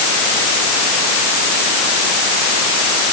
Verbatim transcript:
(no speech)